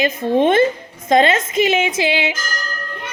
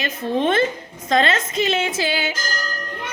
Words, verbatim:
ફૂલ સરસ ખીલે છે.